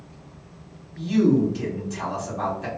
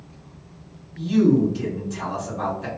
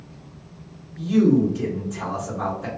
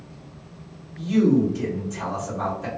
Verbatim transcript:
You can tell us about the